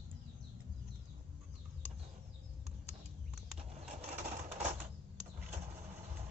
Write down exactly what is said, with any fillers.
(no speech)